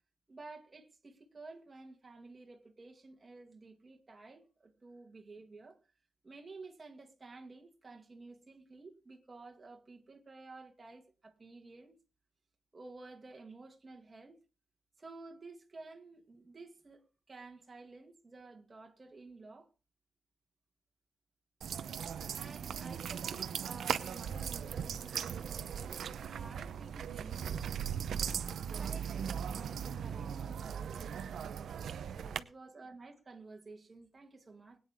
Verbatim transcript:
But it's difficult when family reputation is deeply tied to behavior. Many misunderstandings continue simply because uh, people prioritize appearance over the emotional health. So this can this can silence the daughter-in-law, and I believe uh, the mother-in-law should start figuring correctly on her expectations. It was a nice conversation. Thank you so much.